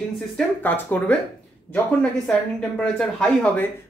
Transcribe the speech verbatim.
System কাজ করবে। যখন নাকি সারাউন্ডিং টেম্পারেচার হাই হবে